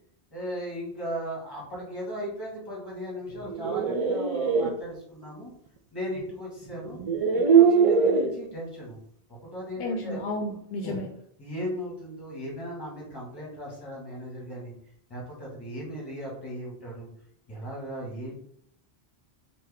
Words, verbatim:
ఆహ్, ఇంకా అప్పటికి ఏదో అయిపోయింది. పది, పదిహేను నిమిషాలు చాలా గట్టిగా మాట్లాడేసుకున్నాము. నేను ఇంటికొచ్చేసాను. ఇంటికొచ్చిన దగ్గర నుంచి టెన్షను. ఒకటోదేంటంటే టెన్షన్. అవును. అమ్మో! నిజమే. ఏమవుతుందో? ఏమైనా నా మీద కంప్లెయింట్ రాస్తాడా మేనేజర్ గాని? లేపోతే అతను ఏమి రియాక్ట్ అయ్యి ఉంటాడు? ఎలాగా? ఏం